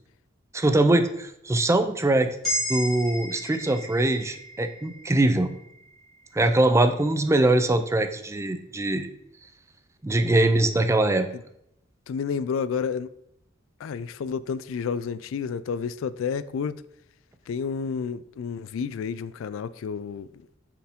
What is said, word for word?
Escuta muito. O soundtrack do Streets of Rage é incrível. É aclamado como um dos melhores soundtracks de, de, de games daquela época. Tu me lembrou agora. eu não- Ah, a gente falou tanto de jogos antigos, né? Talvez tu até curto. Tem um, um vídeo aí de um canal que eu